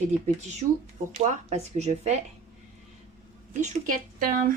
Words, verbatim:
et des petits choux. Pourquoi? Parce que je fais des chouquettes.